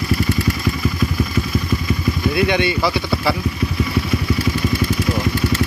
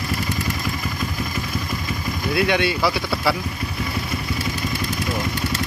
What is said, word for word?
Jadi dari kalau kita tekan tuh,